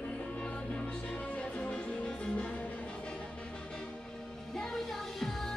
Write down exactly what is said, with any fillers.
(no speech)